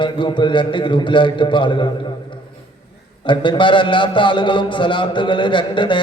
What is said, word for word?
Group രണ്ട് ഗ്രൂപ്പിലായിട്ട് ഇപ്പൊ ആളുകളുണ്ട്. അഡ്മിന്മാരല്ലാത്ത ആളുകളും സലാത്തുകൾ രണ്ട്